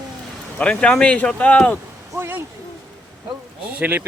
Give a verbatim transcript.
Parang Chami, shout out. Uy, uy. Silipin.